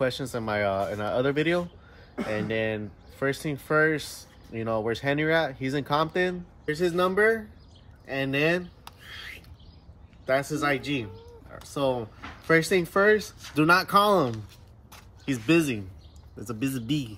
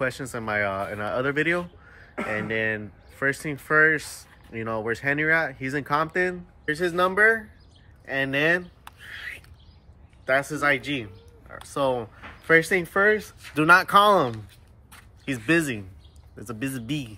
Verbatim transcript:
questions in my uh, in our other video. And then first thing first, you know, where's Henry at? He's in Compton. Here's his number, and then that's his I G. So first thing first, do not call him. He's busy. It's a busy bee.